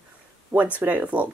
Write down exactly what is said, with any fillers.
once we're out of lockdown.